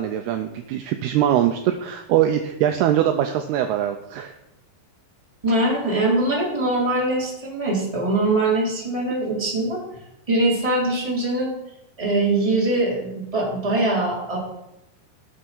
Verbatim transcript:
ediyor falan, pişman olmuştur. O yaşlanınca o da başkasına yapar artık. Yani, yani bunlar hep normalleştirme işte. O normalleştirmelerin içinde bireysel düşüncenin e, yeri ba bayağı